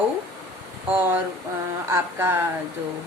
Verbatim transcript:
और आपका जो